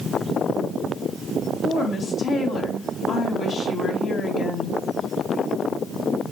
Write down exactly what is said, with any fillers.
Poor Miss Taylor. I wish she were here again.